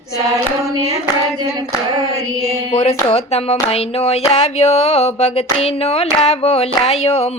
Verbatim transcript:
ચાલો ને ભજન કરીએ. પુરુષોત્તમ મહિનો આવ્યો, ભક્તિનો લાવો લાયો.